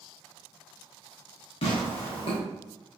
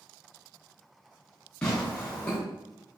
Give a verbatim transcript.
(no speech)